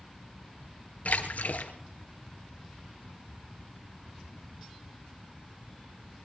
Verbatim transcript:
(no speech)